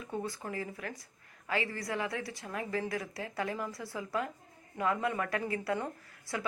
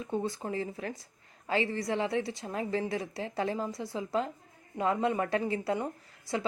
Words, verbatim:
ಕೂಗಿಸ್ಕೊಂಡಿದ್ದೀನಿ friends. ಐದು whistle ಆದರೆ ಇದು ಚೆನ್ನಾಗಿ ಬೆಂದಿರುತ್ತೆ. ತಲೆ ಮಾಂಸ ಸ್ವಲ್ಪ ನಾರ್ಮಲ್ ಮಟನ್ಗಿಂತನೂ ಸ್ವಲ್ಪ